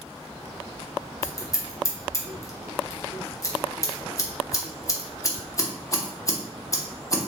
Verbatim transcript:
(no speech)